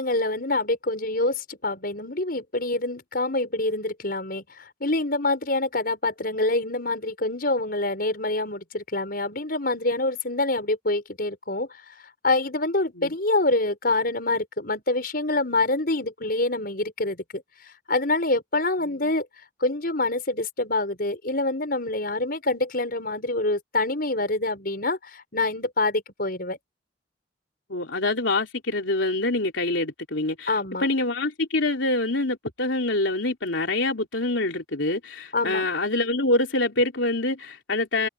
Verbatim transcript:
ங்கள்ல வந்து நான் அப்படியே கொஞ்சம் யோசிச்சு பார்ப்பேன். இந்த முடிவு இப்படி இருந்துக்காம இப்படி இருந்திருக்கலாமே! இல்ல இந்த மாதிரியான கதாபாத்திரங்கள இந்த மாதிரி கொஞ்சம் அவங்கள நேர்மறையா முடிச்சிருக்கலாமே! அப்படின்ற மாதிரியான ஒரு சிந்தனை அப்படியே போய்க்கிட்டே இருக்கும். அ இது வந்து ஒரு ம். பெரிய ஒரு காரணமா இருக்கு. மத்த விஷயங்கள மறந்து இதுக்குள்ளேயே நம்ம இருக்கிறதுக்கு. அதனால எப்பலாம் வந்து கொஞ்சம் மனசு டிஸ்டர்ப் ஆகுது, இல்ல வந்து நம்மள யாருமே கண்டுக்கலன்ற மாதிரி ஒரு தனிமை வருது அப்படின்னா, நான் இந்த பாதைக்கு போயிருவேன். ஓ! அதாவது வாசிக்கிறது வந்து நீங்க கையில எடுத்துக்குவீங்க. ஆமா, இப்ப நீங்க வாசிக்கிறது வந்து இந்த புத்தகங்கள்ல வந்து இப்ப நெறையா புத்தகங்கள் இருக்குது. அ ஆமா. அதுல வந்து ஒரு சில பேருக்கு வந்து அந்த த